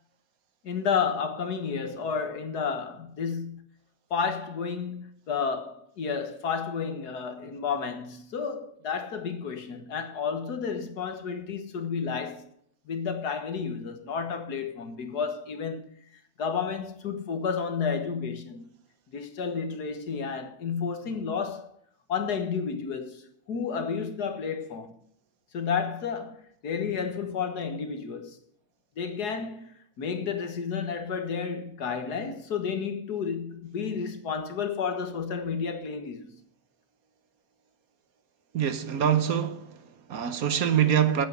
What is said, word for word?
in the upcoming years or in the this fast going uh, years fast going uh, environments. So that's the big question, and also the responsibilities should be lies with the primary users, not a platform, because even governments should focus on the education, digital literacy, and enforcing laws on the individuals who abuse the platform. So that's uh, really helpful for the individuals. They can make the decision as per their guidelines, so they need to re- be responsible for the social media clean issues. Yes, and also uh, social media